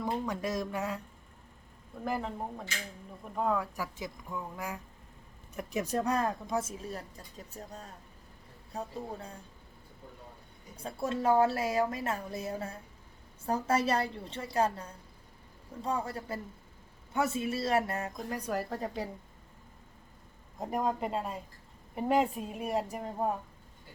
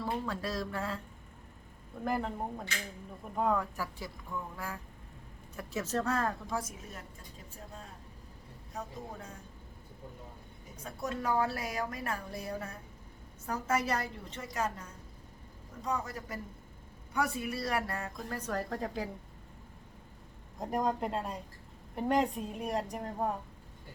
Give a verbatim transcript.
มุ้งเหมือนเดิมนะคุณแม่นอนมุ้งเหมือนเดิมดูคุณพ่อจัดเก็บของนะจัดเก็บเสื้อผ้าคุณพ่อสีเรือนจัดเก็บเสื้อผ้าเข้าตู้นะสกลร้อนแล้วไม่หนาวแล้วนะสองตายายอยู่ช่วยกันนะคุณพ่อก็จะเป็นพ่อสีเรือนนะคุณแม่สวยก็จะเป็นเขาเรียกว่าเป็นอะไรเป็นแม่สีเรือนใช่ไหมพ่อ